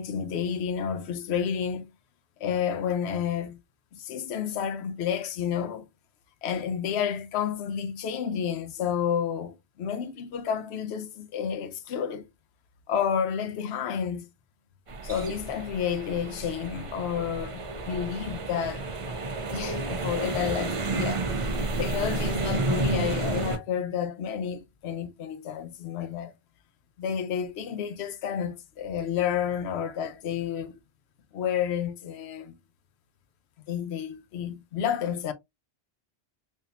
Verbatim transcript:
intimidating or frustrating uh, when uh, systems are complex, you know, and, and they are constantly changing. So many people can feel just uh, excluded or left behind. So this can create a shame or believe that I forget that like, yeah, technology is not for me. I, I have heard that many, many, many times in my life. They, they think they just cannot uh, learn or that they weren't, uh, they, they, they block themselves